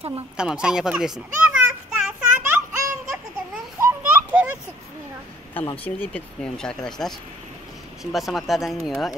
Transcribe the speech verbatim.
Tamam. Tamam, sen yapabilirsin. Zaten önce kutumun şimdi ipi tutunuyor. Tamam, şimdi ipi tutunuyormuş arkadaşlar. Şimdi basamaklardan iniyor.